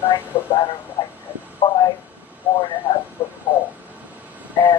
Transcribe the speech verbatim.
nine foot ladder, like a five, four and a half foot pole. And